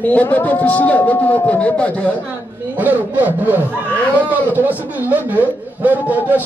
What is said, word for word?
Gbogbo tó fi sílẹ̀ lójú wọn kò ní bàjẹ́. Ọlọ́run gbọ́ àdúrà. Wọ́n bá lọ tó wá síbí lónìí lórúkọ Jésù.